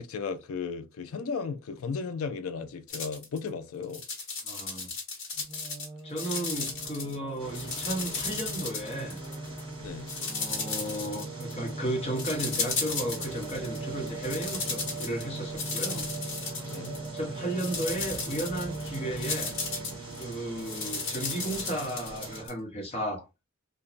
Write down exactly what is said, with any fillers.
제가 그, 그 현장, 그 건설 현장 일은 아직 제가 못 해봤어요. 아, 저는 그 이천팔 년도에 네. 어, 그러니까 그 전까지는 대학 졸업하고 그 전까지는 주로 이제 해외 영업 쪽 일을 했었었고요. 네. 이천팔 년도에 우연한 기회에 그 전기공사를 하는 회사